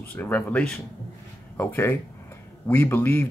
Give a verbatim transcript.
in Revelation. Okay, we believe